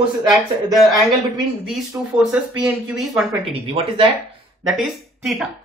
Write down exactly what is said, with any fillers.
the angle between these two forces P and Q is one hundred twenty degree. What is that? That is theta.